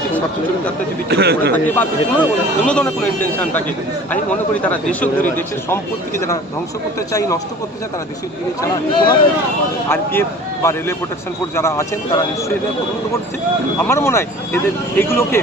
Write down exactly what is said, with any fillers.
চরিতার্থ যে বিচ্ছিন্ন করে থাকে বা অন্য ধরনের কোনো ইন্টেনশন থাকে, আমি মনে করি তারা দেশদ্রোহী, দেশের সম্পত্তিকে যারা ধ্বংস করতে চায়, নষ্ট করতে চায়, তারা দেশদ্রোহী ছাড়া কিছু না। আরপিএফ বা রেলওয়ে প্রোটেকশন ফোর্স যারা আছেন তারা নিশ্চয়ই তদন্ত করছে। আমার মনে হয় এদের এগুলোকে